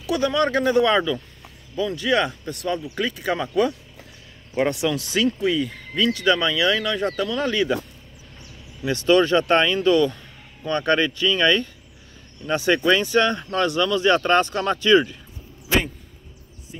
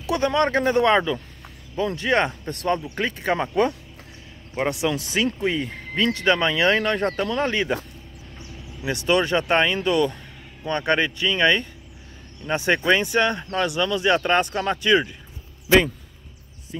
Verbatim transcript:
Goedemorgen, Eduardo. Bom dia, pessoal do Clique Camaquã. Agora são cinco e vinte da manhã e nós já estamos na lida. O Nestor já está indo com a caretinha aí. E na sequência nós vamos de atrás com a Matilde. Vem!